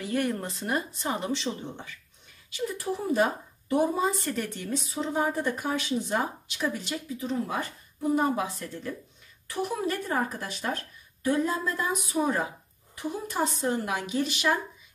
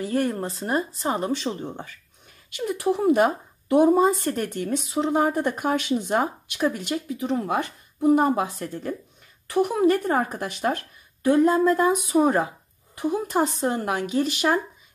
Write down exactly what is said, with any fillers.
yayılmasını sağlamış oluyorlar. Şimdi tohumda dormansi dediğimiz sorularda da karşınıza çıkabilecek bir durum var. Bundan bahsedelim. Tohum nedir arkadaşlar? Döllenmeden sonra tohum taslağından gelişen